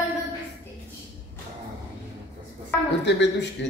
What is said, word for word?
Eu não tem medo do skate. Ah, não tem medo do skate.